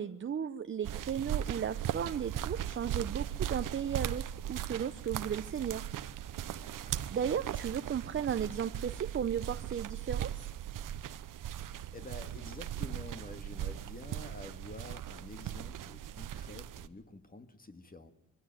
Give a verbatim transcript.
Les douves, les créneaux ou la forme des tours changeaient beaucoup d'un pays à l'autre ou selon ce que voulait le seigneur. D'ailleurs, tu veux qu'on prenne un exemple précis pour mieux voir ces différences? Eh bien, exactement. Moi, j'aimerais bien avoir un exemple concret pour mieux comprendre toutes ces différences.